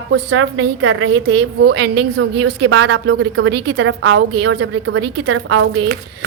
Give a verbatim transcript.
आपको सर्व नहीं कर रहे थे वो एंडिंग्स होंगी। उसके बाद आप लोग रिकवरी की तरफ आओगे और जब रिकवरी की तरफ आओगे